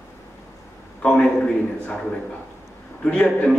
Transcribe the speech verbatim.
ကောင်းတဲ့အတွေ့အကြုံနဲ့စားထိုးလိုက်ပါဒုတိယတနည်း